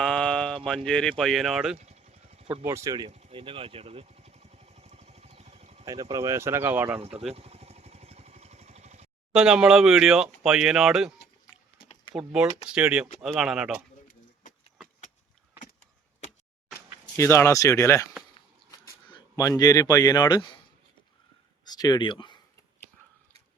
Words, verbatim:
Manjeri Payyanad football stadium അതിൻ്റെ കാഴ്ചയാണിത്. അതിൻ്റെ പ്രവേശന കവാടമാണ് ഇട്ടത്. ഇപ്പം നമ്മളെ വീഡിയോ പയ്യനാട് ഫുട്ബോൾ സ്റ്റേഡിയം അത് കാണാനാട്ടോ. ഇതാണ് ആ സ്റ്റേഡിയം അല്ലേ, മഞ്ചേരി പയ്യനാട് സ്റ്റേഡിയം.